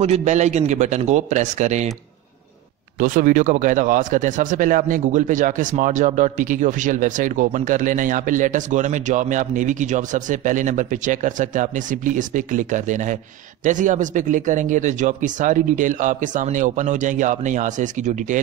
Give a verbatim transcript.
मौजूद bell icon के button को प्रेस करें। दोस्तों वीडियो का बाकायदा आगाज़ करते हैं। सबसे पहले आपने गूगल पे जाके स्मार्ट जॉब डॉट पी के की ऑफिशियल वेबसाइट को ओपन कर लेना है। यहाँ पे लेटेस्ट गवर्नमेंट जॉब में आप नेवी की जॉब सबसे पहले नंबर पे चेक कर सकते हैं। आपने सिंपली इस पे क्लिक कर देना है। जैसे ही आप इस पे क्लिक करेंगे तो इस जॉब की सारी डिटेल आपके सामने ओपन हो जाएंगी। आपने यहाँ से इसकी जो डिटेल